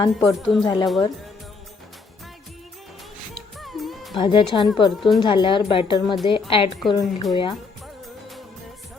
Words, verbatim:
छान परतून झाल्यावर भाज्या छान परतून झाल्यावर बॅटरमध्ये ॲड करून घेऊया।